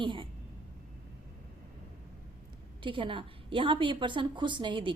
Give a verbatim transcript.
है, ठीक है ना। यहाँ पे ये पर्सन खुश नहीं दिख